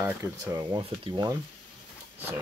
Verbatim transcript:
Back it's uh, one fifty-one. So